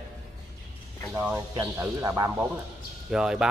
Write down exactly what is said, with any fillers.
Anh đo chân tử là ba mươi bốn nè. Rồi ba